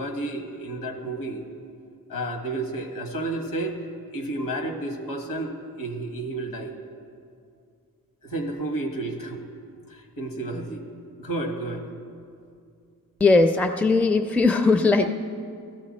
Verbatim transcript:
astrology in that movie, uh, they will say, astrologer say, if you married this person, he, he he will die. Then the movie it will come in Shivaji. Good, good. Yes, actually, if you like